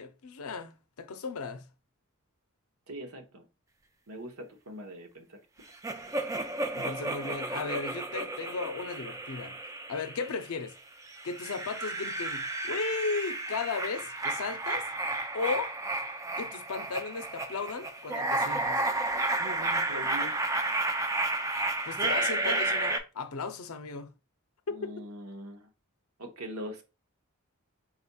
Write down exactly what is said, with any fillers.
Pues ya, te acostumbras. Sí, exacto. Me gusta tu forma de pensar. Entonces, muy bien. A ver, yo te, tengo una divertida. A ver, ¿qué prefieres? ¿Que tus zapatos griten ¡uy! Cada vez que saltas? ¿O que tus pantalones te aplaudan cuando te sientas? Muy buena pregunta. Pues te vas sentando y suena aplausos, amigo. Mm, o que los